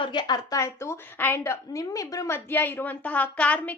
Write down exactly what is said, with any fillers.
ಅವ್ರಿಗೆ ಅರ್ಥ ಆಯ್ತು. ಅಂಡ್ ನಿಮ್ಮಿಬ್ರ ಮಧ್ಯ ಇರುವಂತಹ ಕಾರ್ಮಿಕ